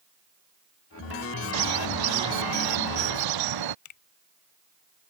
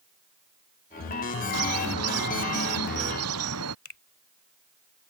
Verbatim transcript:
(no speech)